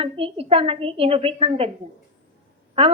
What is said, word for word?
Isa nag-i-innovate ng ganyan.